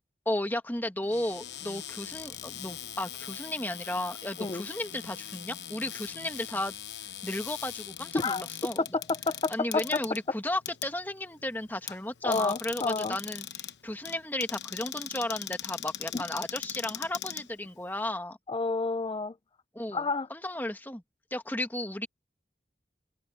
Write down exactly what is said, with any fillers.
어 야 근데 너 너 교수님 어 너 아 교수님이 아니라 야 너 어. 교수님들 다 죽었냐? 우리 교수님들 다 늙어 가지고 깜짝 놀랐어. 아니 왜냐면 우리 고등학교 때 선생님들은 다 젊었잖아. 어 그래서 가지고 어. 나는 교수님들이 다 그 정도인 줄 알았는데 다 막 약간 아저씨랑 할아버지들인 거야. 어. 어 아. 깜짝 놀랐어. 야 그리고 우리